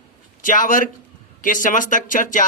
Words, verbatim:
चा वर्ग के समस्त अक्षर चार